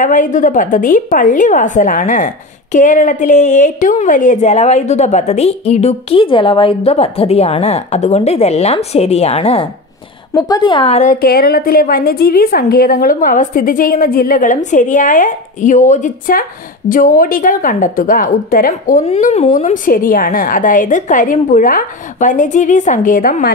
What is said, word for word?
ജലവൈദ്യുത പദ്ധതി പള്ളിവാസലാണ്. കേരളത്തിലെ ഏറ്റവും വലിയ ജലവൈദ്യുത പദ്ധതി ഇടുക്കി ജലവൈദ്യുത പദ്ധതിയാണ്. അതുകൊണ്ട് ഇതെല്ലാം ശരിയാണ്. മുപ്പത്തി ആറ് കേരളത്തിലെ വന്യജീവി സങ്കേതങ്ങളും അവ സ്ഥിതി ചെയ്യുന്ന ജില്ലകളും ശരിയായ യോജിച്ച ജോഡികൾ കണ്ടെത്തുക. ഉത്തരം ഒന്നും മൂന്നും ശരിയാണ്. അതായത് കരിമ്പുഴ വന്യജീവി സങ്കേതം